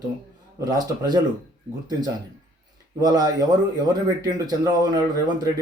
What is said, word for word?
రాష్ట్ర ప్రజలు గుర్తించాలి. ఇవాళ ఎవరు ఎవరిని పెట్టిండు చంద్రబాబు నాయుడు రేవంత్ రెడ్డి